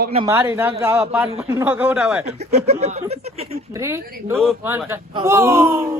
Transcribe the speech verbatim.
કોકને મારી નાખતા આવા પાન નો ખવડાવાય. Three two one